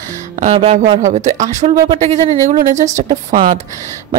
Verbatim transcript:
ব্যবহার হবে। তো আসল ব্যাপারটা কি জানেন, এগুলো না জাস্ট একটা ফাঁদ।